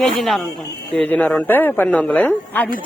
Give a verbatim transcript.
కేజీన్నర ఉంటుంది. కేజీన్నర ఉంటే పన్నెండు వందలే.